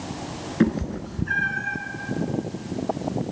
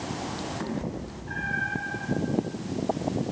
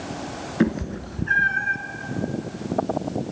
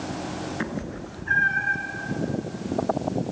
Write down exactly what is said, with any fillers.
(no speech)